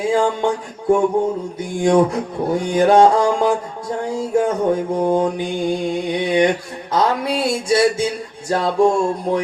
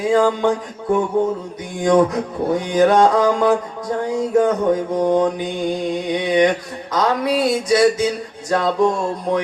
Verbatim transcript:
আমার কবর দিও কইরা আমার জায়গা হইব নি আমি যেদিন যাব